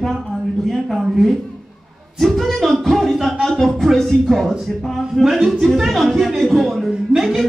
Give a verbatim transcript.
pas rien qu'enlever. Depending on God is an act of praising God. When you depend on Him alone, making